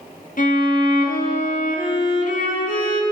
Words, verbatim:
(no speech)